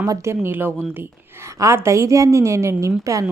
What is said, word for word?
సామర్థ్యం నీలో ఉంది. ఆ ధైర్యాన్ని నేను నింపాను.